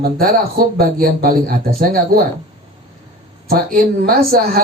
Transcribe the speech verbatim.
Sementara khuf bagian paling atasnya nggak kuat. Fa in masaha